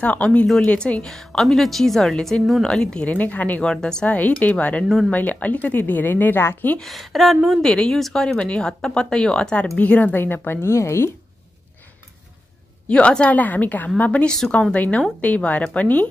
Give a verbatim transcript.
त अमिलोले चाहिँ अमिलो चिजहरूले चाहिँ नुन अलि धेरै नै खाने गर्दछ है, त्यही भएर नुन मैले अलिकति धेरै नै राखेँ र नुन धेरै युज गर्यो भने हत्तपत्त यो अचार बिग्रदैन पनि है। यो अचारलाई हामी घाममा पनि सुकाउँदैनौँ, त्यही भएर पनि